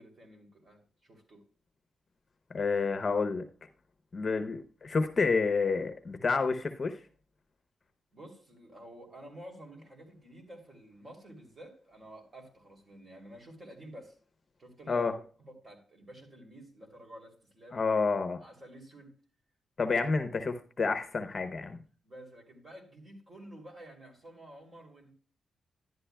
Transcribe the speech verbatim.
كده تاني ممكن آه، شفته. أه هقول لك. ب... شفت آه، بتاع وش في وش. بص هو انا معظم الحاجات الجديده في المصري بالذات انا وقفت خلاص منه، يعني انا شفت القديم بس. شفت اه. الحقبه بتاعت الباشا تلميذ، لا تراجع ولا استسلام، اه. عسل اسود. طب يا عم انت شفت احسن حاجة يا عم. بس لكن بقى الجديد كله بقى يعني عصام عمر